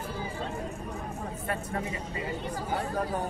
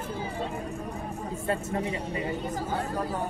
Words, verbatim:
一冊ちなみにお願いします。